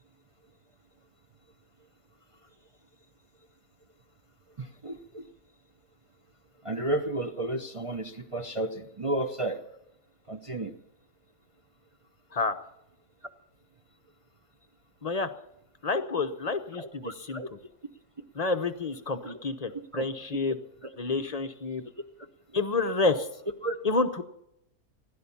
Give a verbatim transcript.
And the referee was always someone in slippers shouting, "No offside, continue." Ha. But yeah, life was life used to be simple. Now everything is complicated. Friendship, relationship, even rest, even to